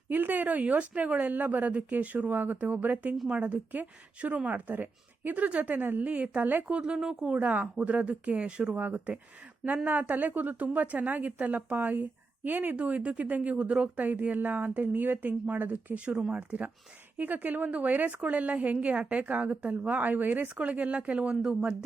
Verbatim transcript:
ಇಲ್ಲದೆ ಇರೋ ಯೋಚನೆಗಳೆಲ್ಲ ಬರೋದಕ್ಕೆ ಶುರುವಾಗುತ್ತೆ, ಒಬ್ಬರೇ ಥಿಂಕ್ ಮಾಡೋದಕ್ಕೆ ಶುರು ಮಾಡ್ತಾರೆ. ಇದ್ರ ಜೊತೆಯಲ್ಲಿ ತಲೆ ಕೂದಲು ಕೂಡ ಉದುರೋದಕ್ಕೆ ಶುರುವಾಗುತ್ತೆ. ನನ್ನ ತಲೆ ಕೂದಲು ತುಂಬ ಚೆನ್ನಾಗಿತ್ತಲ್ಲಪ್ಪ, ಏನಿದು ಇದ್ದಕ್ಕಿದ್ದಂಗೆ ಉದುರೋಗ್ತಾ ಇದೆಯಲ್ಲ ಅಂತೇಳಿ ನೀವೇ ಥಿಂಕ್ ಮಾಡೋದಕ್ಕೆ ಶುರು ಮಾಡ್ತೀರಾ. ಈಗ ಕೆಲವೊಂದು ವೈರಸ್ಗಳೆಲ್ಲ ಹೆಂಗೆ ಅಟ್ಯಾಕ್ ಆಗುತ್ತಲ್ವ, ಆ ವೈರಸ್ಗಳಿಗೆಲ್ಲ ಕೆಲವೊಂದು ಮದ್ದು